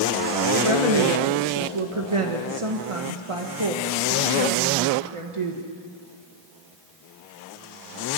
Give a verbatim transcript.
Revenue were prevented sometimes by force from doing their duty.